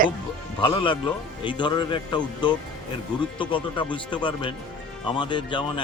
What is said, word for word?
খুব ভালো লাগলো এই ধরনের একটা উদ্যোগ, এর গুরুত্ব কতটা বুঝতে পারবেন। আমাদের যেমন